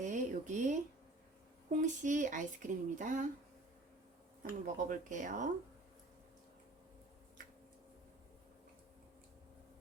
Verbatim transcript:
네, 여기 홍씨 아이스크림입니다. 한번 먹어볼게요.